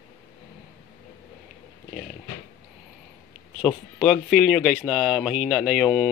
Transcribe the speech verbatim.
Yan. So pag feel nyo guys na mahina na yung